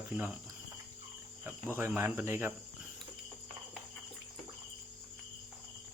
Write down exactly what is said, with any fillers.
พี่น้องครับบ่ค่อยหมานปานใดครับ